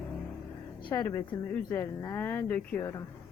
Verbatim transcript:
Şerbetimi üzerine döküyorum.